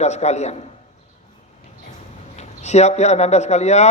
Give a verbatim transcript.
sekalian. Siap ya Ananda sekalian?